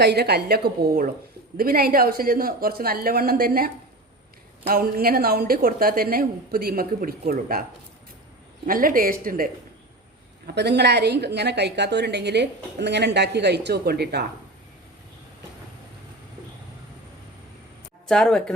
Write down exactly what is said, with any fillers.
അതിൻ്റെ കല്ലൊക്കെ പോവുള്ളൂ. ഇത് പിന്നെ അതിൻ്റെ ആവശ്യമില്ലെന്ന് കുറച്ച് നല്ലവണ്ണം തന്നെ ഇങ്ങനെ നൗണ്ടി കൊടുത്താൽ തന്നെ ഉപ്പ് തീമക്ക് പിടിക്കുള്ളൂ കേട്ടോ. നല്ല ടേസ്റ്റ് ഉണ്ട്. അപ്പോൾ നിങ്ങൾ ആരെയും ഇങ്ങനെ കഴിക്കാത്തവരുണ്ടെങ്കിൽ ഒന്നിങ്ങനെ ഉണ്ടാക്കി കഴിച്ചു നോക്കൊണ്ടിട്ടോ. അച്ചാർ വെക്കണം.